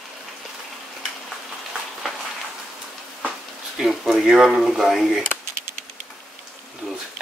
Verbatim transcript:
इसके ऊपर ये वाला लगाएंगे।